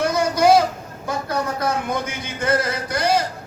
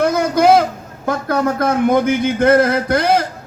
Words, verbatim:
लोगों को पक्का मकान मोदी जी दे रहे थे,